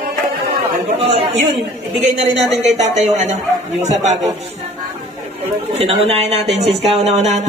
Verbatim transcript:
Yun, ibigay na rin natin kay tatay yung ano, yung sapatos. Sinangunahin natin, sis ka una-una.